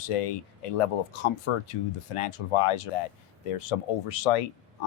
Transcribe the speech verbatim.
a, a level of comfort to the financial advisor that there's some oversight